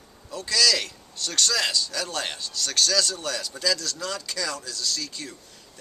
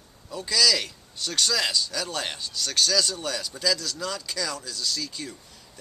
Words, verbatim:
Okay, success at last. Success at last. But that does not count as a C Q.